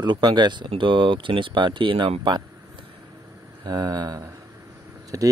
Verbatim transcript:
berlubang guys untuk jenis padi enam puluh empat. Nah, jadi